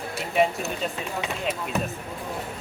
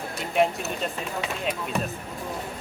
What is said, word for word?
তিনটা ইঞ্চি দুইটা সেল করছি, এক পিস আছে।